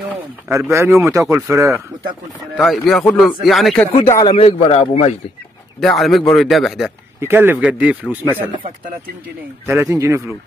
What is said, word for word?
يوم أربعين يوم وتاكل فراخ وتاكل فراخ. طيب ياخد له يعني كتكوت ده على ما يكبر يا ابو مجدي، ده على ما يكبر ويتذبح ده يكلف قد ايه فلوس مثلا؟ يكلفك ثلاثين جنيه. ثلاثين جنيه فلوس.